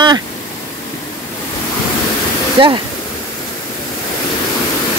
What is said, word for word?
Dah.